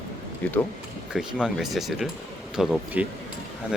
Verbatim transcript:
유독 그 희망 메시지를 더 높이